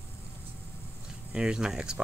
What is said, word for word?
Here's my Xbox.